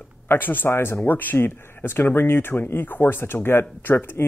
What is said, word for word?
exercise and worksheet is going to bring you to an e-course that you'll get dripped